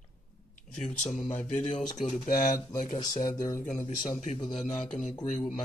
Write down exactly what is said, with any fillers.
viewed some of my videos, good or bad. Like I said, there are going to be some people that are not going to agree with my